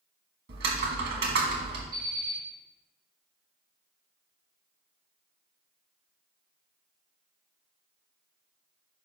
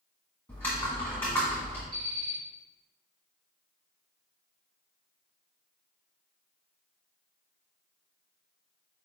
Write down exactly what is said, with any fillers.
(no speech)